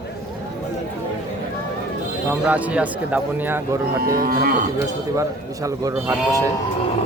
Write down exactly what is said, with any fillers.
তো আমরা আছি আজকে দাপুনিয়া গরুর হাটে। এখানে প্রতি বৃহস্পতিবার বিশাল গরুর হাট বসে।